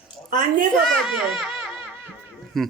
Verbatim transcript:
Anne baba de. Hı.